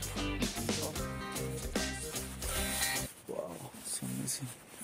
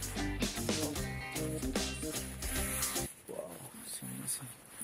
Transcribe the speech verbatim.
Wow, c'est amazing.